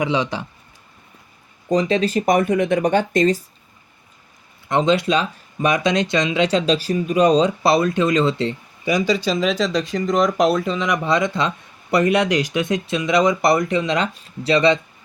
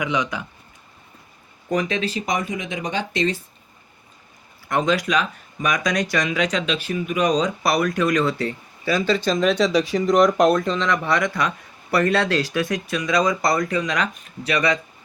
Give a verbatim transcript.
ठरला होता. कोणत्या दिवशी पाऊल ठेवलं तर बघा तेवीस ऑगस्टला भारताने चंद्राच्या दक्षिण ध्रुवावर पाऊल ठेवले होते. त्यानंतर चंद्राच्या दक्षिण ध्रुवावर पाऊल ठेवणारा भारत हा पहिला देश तसेच चंद्रावर पाऊल ठेवणारा जगात